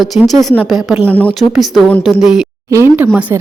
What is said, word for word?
చించేసిన పేపర్లను చూపిస్తూ ఉంటుంది. ఏంటమ్మా